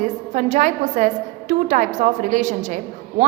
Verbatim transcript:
Fungi possess two types of relationship. One